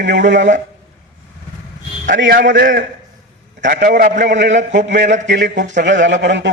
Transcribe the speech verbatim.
निवडून आला आणि यामध्ये घाटावर आपल्या मंडळीनं खूप मेहनत केली, खूप सगळं झालं, परंतु